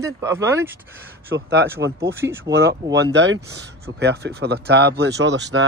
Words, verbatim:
but I've managed. So that's on both seats, one up, one down. So perfect for their tablets or their snacks.